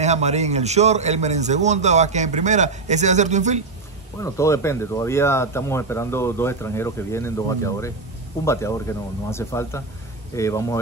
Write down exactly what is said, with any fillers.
a Marín en el short, Elmer en segunda, Vázquez en primera. ¿Ese va a ser tu infield? Bueno, todo depende. Todavía estamos esperando dos extranjeros que vienen, dos bateadores. Mm. Un bateador que no, nos hace falta. Eh, vamos a ver.